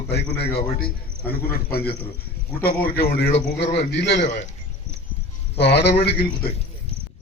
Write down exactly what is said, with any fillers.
పైకి ఉన్నాయి కాబట్టి అనుకున్నట్టు పనిచేస్తారు. గుట్ట పోరికే ఉండి ఇక్కడ భూగర్భ నీళ్ళే లేవా, సో ఆటోమేటిక్ ఇనుకుతాయి.